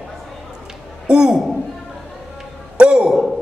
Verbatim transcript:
U, O.